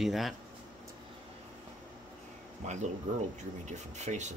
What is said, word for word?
See that? My little girl drew me different faces.